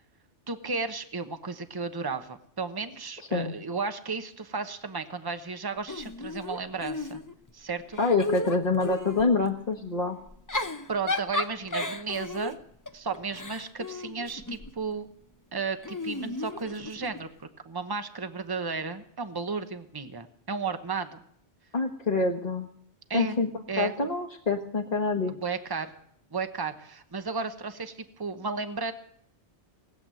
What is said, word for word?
Tu queres, é uma coisa que eu adorava, pelo menos eh, Sim. eu acho que é isso que tu fazes também, quando vais viajar gostas sempre de trazer uma lembrança, certo? Ah, eu quero trazer uma data de lembranças de lá. Pronto, agora imagina, Veneza, só mesmo as cabecinhas tipo, eh, tipo ímãs ou coisas do género, porque uma máscara verdadeira é um balúrdio, amiga, é um ordenado, Ah, credo. É é, assim tão caro. é, Então não esquece, não é que é nada disso. bué caro, bué caro. Mas agora se trouxeres tipo uma lembrança